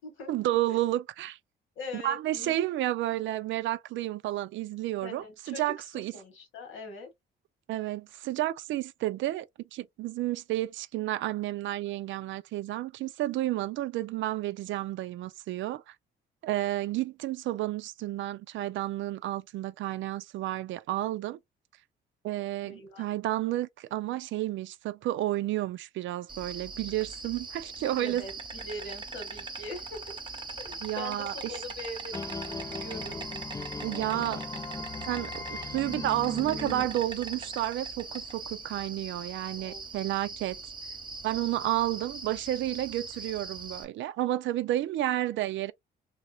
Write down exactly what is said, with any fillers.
Doğululuk. Ben Evet, de ni şeyim ya böyle meraklıyım falan izliyorum. Hani, Sıcak su çocuksun is sonuçta, evet. evet sıcak su istedi. Ki bizim işte yetişkinler annemler, yengemler, teyzem kimse duymadı. Dur dedim ben vereceğim dayıma suyu. Ee, gittim sobanın üstünden çaydanlığın altında kaynayan su var diye aldım. Ee, Eyvah. çaydanlık ama şeymiş sapı oynuyormuş biraz böyle bilirsin belki öyle. Evet, bilirim tabii ki. Ben de Ya sobalı bir evde büyüdüm, biliyorum. Ya sen suyu bir de ağzına kadar doldurmuşlar ve fokur fokur kaynıyor. Yani Of, felaket. Ben onu aldım. Başarıyla götürüyorum böyle. Ama tabii dayım yerde. Yere